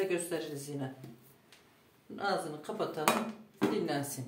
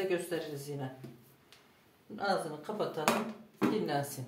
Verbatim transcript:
gösteririz yine. Ağzını kapatalım, dinlensin.